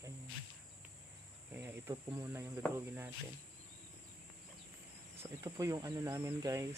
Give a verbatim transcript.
Ayan. Kaya ito po muna yung gagawin natin. So ito po yung ano namin guys,